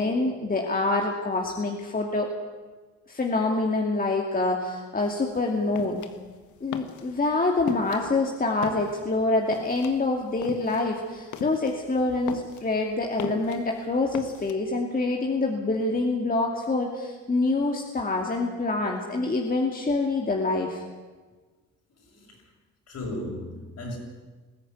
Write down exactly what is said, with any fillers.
Then there are cosmic photo phenomenon like uh, a supermoon, mm, where the massive stars explore at the end of their life. Those explosions spread the element across the space and creating the building blocks for new stars and plants and eventually the life. True. And